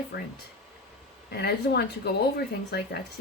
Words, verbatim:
different. And I just wanted to go over things like that to see